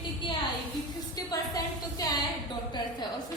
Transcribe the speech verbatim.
क्या आएगी, fifty percent तो क्या है डॉक्टर है और